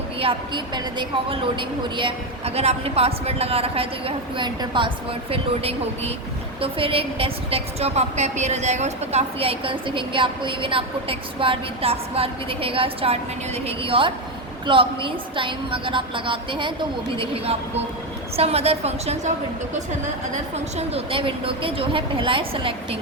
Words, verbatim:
ये आपकी पहले देखा होगा लोडिंग हो रही है, अगर आपने पासवर्ड लगा रखा है तो you have to enter password, फिर लोडिंग होगी तो फिर एक डेस्कटॉप आपका अपीयर हो जाएगा, उस पर काफ़ी आइकन्स दिखेंगे आपको, इवन आपको टेक्स्ट बार भी टास्क बार भी दिखेगा, स्टार्ट मेन्यू दिखेगी और क्लॉक मीन्स टाइम अगर आप लगाते हैं तो वो भी दिखेगा आपको। Some other functions of window, कुछ अदर फंक्शंस होते हैं विंडो के, जो है पहला है सेलेक्टिंग।